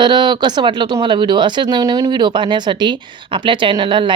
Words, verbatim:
तर कसं वाटलं तुम्हाला व्हिडिओ? असेच नवीन नवीन व्हिडिओ पाहण्यासाठी आपल्या चॅनलला लाईक